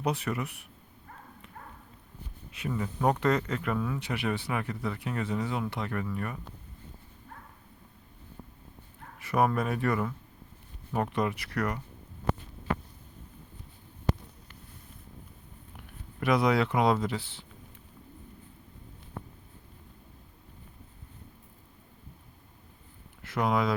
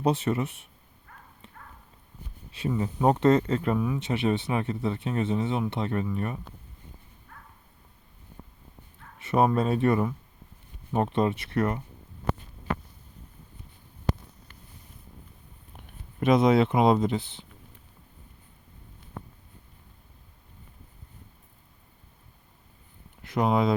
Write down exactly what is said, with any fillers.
basıyoruz. Şimdi nokta ekranının çerçevesini hareket ederken gözleriniz onu takip edin diyor. Şu an ben ediyorum. Noktalar çıkıyor. Biraz daha yakın olabiliriz. Şu an hala